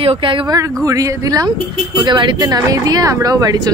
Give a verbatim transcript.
ওকে একবার ঘুরিয়ে দিলাম, ওকে বাড়িতে নামিয়ে দিয়ে আমরাও বাড়ি চলে